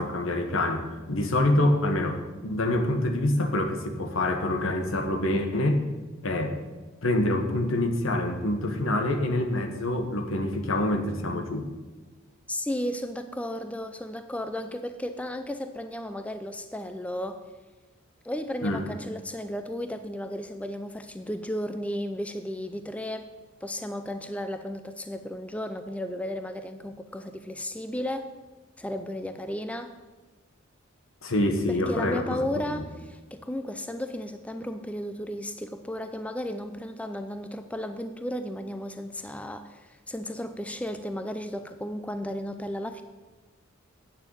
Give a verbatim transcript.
cambiare i piani. Di solito, almeno dal mio punto di vista, quello che si può fare per organizzarlo bene è prendere un punto iniziale, un punto finale e nel mezzo lo pianifichiamo mentre siamo giù. Sì, sono d'accordo, sono d'accordo, anche perché ta- anche se prendiamo magari l'ostello, o li prendiamo a Mm. cancellazione gratuita, quindi magari se vogliamo farci due giorni invece di, di tre, possiamo cancellare la prenotazione per un giorno, quindi dobbiamo vedere magari anche un qualcosa di flessibile, sarebbe un'idea carina. Sì, sì, io Perché la farei mia una cosa paura così. è che comunque essendo fine settembre un periodo turistico, ho paura che magari non prenotando, andando troppo all'avventura, rimaniamo senza, senza troppe scelte, magari ci tocca comunque andare in hotel alla fine.